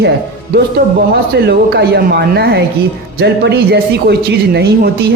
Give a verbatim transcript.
है। दोस्तों बहुत से लोगों का यह मानना है कि जलपरी जैसी कोई चीज़ नहीं होती है।